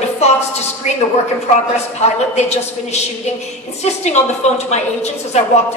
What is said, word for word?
Fox to screen the work in progress pilot they just finished shooting, insisting on the phone to my agents as I walked